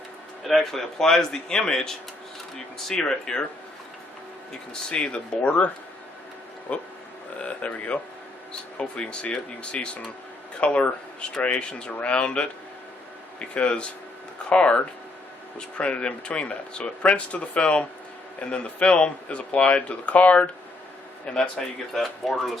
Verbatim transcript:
it actually applies the image. So you can see right here, you can see the border. Whoop, uh, there we go. So hopefully you can see it. You can see some color striations around it because the card was printed in between that. So it prints to the film, and then the film is applied to the card, and that's how you get that borderless